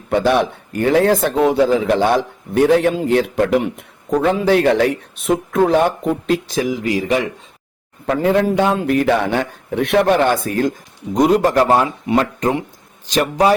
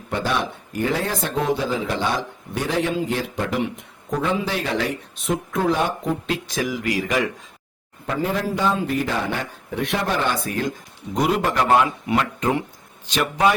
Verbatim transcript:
இருப்பதால் இளைய சகோதரர்களால் விரயம் ஏற்படும். குழந்தைகளை சுற்றுலா கூட்டிச் செல்வீர்கள். பன்னிரண்டாம் வீடான ரிஷபராசியில் குரு பகவான் மற்றும் செவ்வாய்